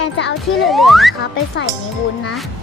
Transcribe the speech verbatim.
จะเอาที่เหลือๆนะคะไปใส่ในวุ้นนะ